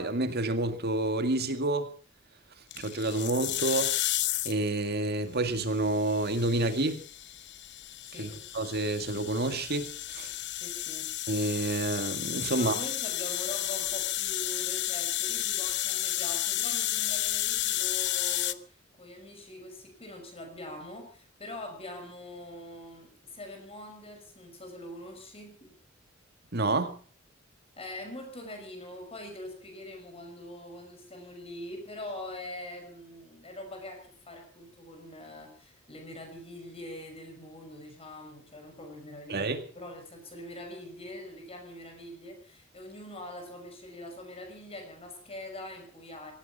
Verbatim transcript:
A me piace molto Risico, ci ho giocato molto, e poi ci sono Indovina chi, che non Sì, so se, se lo conosci. sì, sì. E, insomma, No, noi ci abbiamo roba un po' più recente, Risico anche a me piace, però mi sembra che noi Risico con gli amici questi qui non ce l'abbiamo, però abbiamo Seven Wonders, non so se lo conosci. no? È molto carino, poi te lo spiegheremo quando, quando stiamo lì, però è, è roba che ha a che fare appunto con eh, le meraviglie del mondo, diciamo, cioè non proprio le meraviglie, Ok. però nel senso le meraviglie, le chiami meraviglie, e ognuno ha la sua, sceglie la sua meraviglia, che è una scheda in cui ha